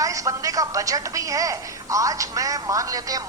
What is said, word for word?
इस बंदे का बजट भी है। आज मैं मान लेते हैं